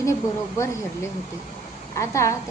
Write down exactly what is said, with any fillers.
तिने बरोबर हेरले होते. आता